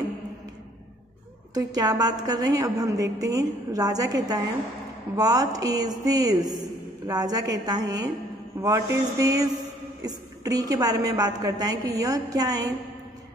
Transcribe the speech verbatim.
तो क्या बात कर रहे हैं अब हम देखते हैं। राजा कहता है व्हाट इज दिस, राजा कहता है व्हाट इज दिस, इस ट्री के बारे में बात करता है कि यह क्या है।